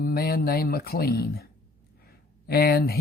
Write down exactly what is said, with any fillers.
a man named McLean, and he